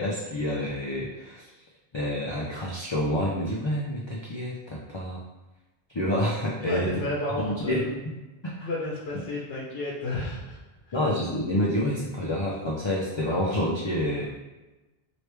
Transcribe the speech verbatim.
ce qu'il y avait euh, un crash sur moi. Elle me dit, ouais, mais t'inquiète, t'as pas. Tu vois, et elle Ouais, était vraiment, fatiguée. tout va bien se passer, t'inquiète. Non, je- elle me dit, oui, c'est pas grave, comme ça, elle c'était vraiment gentil.